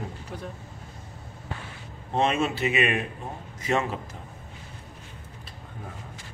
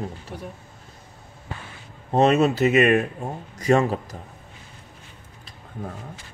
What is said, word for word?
보자. 어, 이건 되게 어? 귀한갑다. 하나.